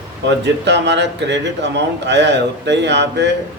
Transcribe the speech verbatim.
और जितना हमारा क्रेडिट अमाउंट आया है उतना ही यहाँ पे